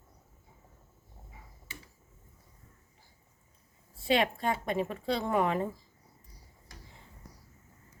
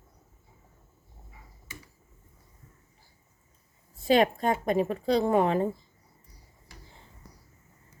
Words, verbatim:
แซ่บคักปานนี้พุดเครื่องหม้อนึง